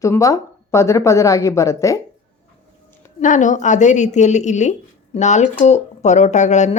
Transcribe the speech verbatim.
ತುಂಬ ಪದರ ಪದರಾಗಿ ಬರುತ್ತೆ. ನಾನು ಅದೇ ರೀತಿಯಲ್ಲಿ ಇಲ್ಲಿ ನಾಲ್ಕು ಪರೋಟಾಗಳನ್ನು